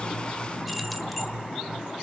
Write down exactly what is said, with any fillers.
(no speech)